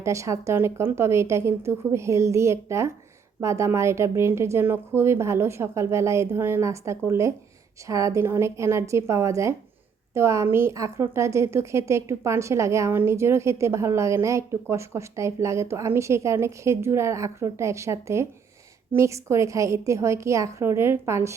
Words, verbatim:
এটা স্বাদটা অনেক কম, তবে এটা কিন্তু খুব হেলদি একটা বাদাম আর এটা ব্রেনের জন্য খুবই ভালো। সকালবেলা এই ধরনের নাস্তা করলে সারাদিন অনেক এনার্জি পাওয়া যায়। তো আমি আখরোটটা যেহেতু খেতে একটু পানসে লাগে, আমার নিজেরও খেতে ভালো লাগে না, একটু কষকষ টাইপ লাগে, তো আমি সেই কারণে খেজুর আর আখরোটটা একসাথে মিক্স করে খাই। এতে হয় কি আখরোটের পানসে